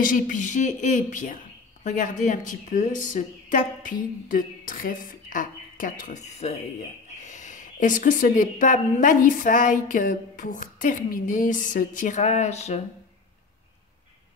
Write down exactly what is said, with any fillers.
J'ai pigé, eh bien, regardez un petit peu ce tapis de trèfle à quatre feuilles. Est-ce que ce n'est pas magnifique pour terminer ce tirage ?